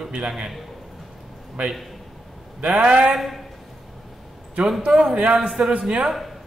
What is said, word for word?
bilangan. Baik. Dan contoh yang seterusnya,